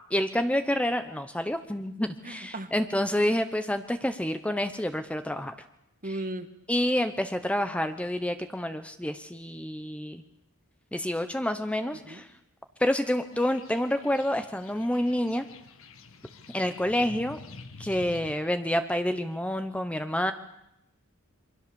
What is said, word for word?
Y el cambio de carrera no salió. Entonces dije, pues antes que seguir con esto, yo prefiero trabajar. Mm. Y empecé a trabajar, yo diría que como a los dieciocho más o menos. Pero sí tengo, tengo un recuerdo estando muy niña en el colegio que vendía pay de limón con mi hermana.